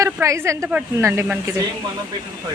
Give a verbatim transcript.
Price ఎంత పడుతుందండి మనకి ఇది?